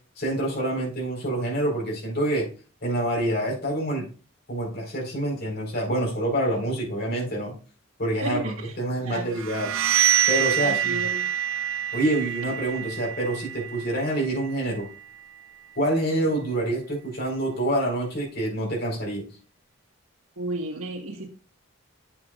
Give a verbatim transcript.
centro solamente en un solo género, porque siento que en la variedad está como el, como el placer, ¿sí me entiendes? O sea, bueno, solo para la música, obviamente, ¿no? Porque ajá, para otros temas es más delicado. Pero, o sea, sí. Ok. Oye, y una pregunta, o sea, pero si te pusieran a elegir un género, ¿cuál género durarías tú escuchando toda la noche que no te cansarías? Uy, me hiciste